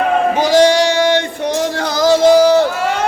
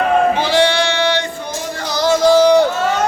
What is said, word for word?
ਬੋਲੇ ਸੋ ਨਿਹਾਲ।